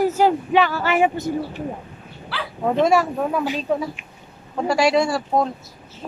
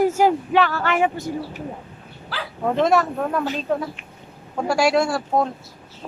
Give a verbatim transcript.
Siyempre, kakain na po si Lupo. O, doon na, doon na, maligo na. Punta tayo doon sa pool.